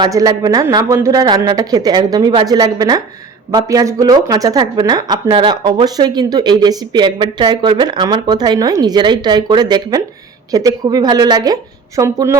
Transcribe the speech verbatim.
বাজে লাগবে না। না বন্ধুরা, রান্নাটা খেতে একদমই বাজে লাগবে না বা পেঁয়াজগুলোও কাঁচা থাকবে না। আপনারা অবশ্যই কিন্তু এই রেসিপি একবার ট্রাই করবেন, আমার কথাই নয়, নিজেরাই ট্রাই করে দেখবেন, খেতে খুবই ভালো লাগে। সম্পূর্ণ